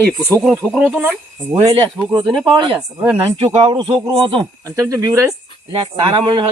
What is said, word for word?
છોકરો છોકરો હતો ને છોકરો હતો ને પાવળિયા નાનચું કાવડું છોકરું હતું અને ચમ ચમ બીવરાય એટલે તારા મને